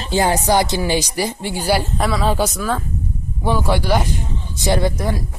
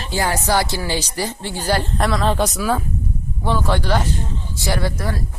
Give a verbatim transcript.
Yani sakinleşti. Bir güzel. Hemen arkasından bunu koydular. Şerbetli ben